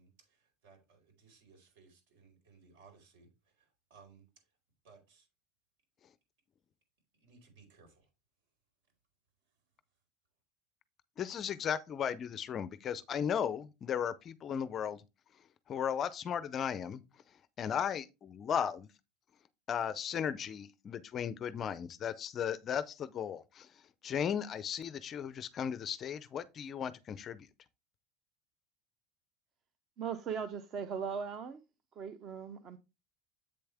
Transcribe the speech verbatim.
that uh, Odysseus faced in, in the Odyssey. Um, but you need to be careful. This is exactly why I do this room, because I know there are people in the world who are a lot smarter than I am, and I love uh, synergy between good minds. That's the that's the goal. Jane, I see that you have just come to the stage. What do you want to contribute? Mostly I'll just say hello, Alan. Great room. I'm